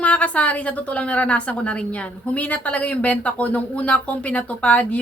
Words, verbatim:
Mga kasari, sa totoo lang naranasan ko na rin yan. Humina talaga yung benta ko nung una kong pinatupad